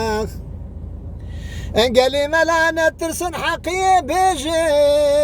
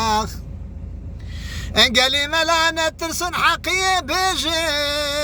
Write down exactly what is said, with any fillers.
قالي ما لا نترسن حقي بيجي